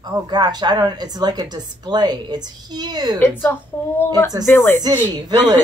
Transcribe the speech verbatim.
Oh gosh, I don't, it's like a display. It's huge. It's a whole it's a village. City, village.